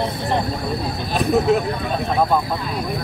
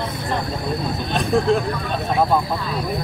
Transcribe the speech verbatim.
Siapnya kalau ini sih. Apa-apa.